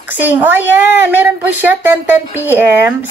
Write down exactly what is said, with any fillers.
O ayan, meron po siya ten ten p m